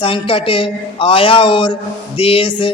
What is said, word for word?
संकट आया और देश